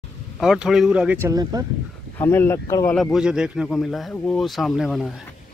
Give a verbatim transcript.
और थोड़ी दूर आगे चलने पर हमें लक्कड़ वाला भुज देखने को मिला है, वो सामने बना है।